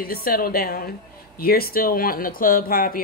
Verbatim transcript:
to settle down. You're still wanting the club hop.